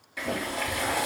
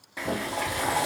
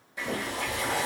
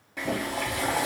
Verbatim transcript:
(no speech)